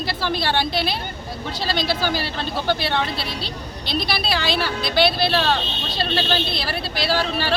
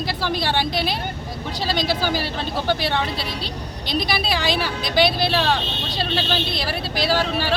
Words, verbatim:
వెంకటస్వామి గారు అంటేనే గుడిసెల వెంకటస్వామి అనేటువంటి గొప్ప పేరు రావడం జరిగింది. ఎందుకంటే ఆయన డెబ్బై ఐదు వేల గుడిసెలు ఉన్నటువంటి ఎవరైతే పేదవారు ఉన్నారో